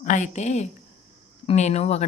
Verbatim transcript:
అయితే నేను ఒక